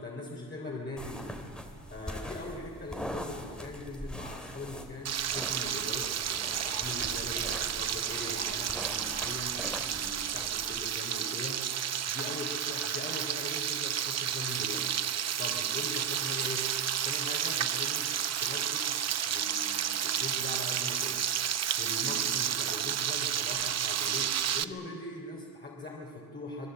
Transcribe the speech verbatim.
الناس مش هتغلى من النادي. اول حته اللي كانت تنزل اول مكان دي اول فكره دي اول حاجه لازم تخش في الجيم. طبعا اللي بتفهم ايه ثاني حاجه هتخلي تركز الجزء ده على قد ما تقدر الماتش اللي بتاع الجزء ده بصراحه عجبني لانه اوريدي الناس حد زي احمد فتوح